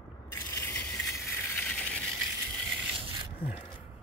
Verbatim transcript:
(no speech)